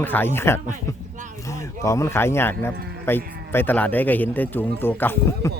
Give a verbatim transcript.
ขายยากของมันขายยากนะไปไปตลาดได้ก็เห็นแต่จูงตัวเก่า